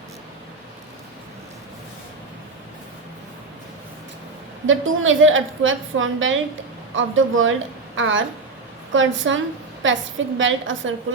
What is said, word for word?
The two major earthquake front belt of the world are Kusum Pacific Belt, a circular